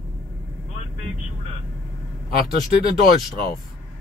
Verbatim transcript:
Goldbeek Schule. Ach, das steht in Deutsch drauf.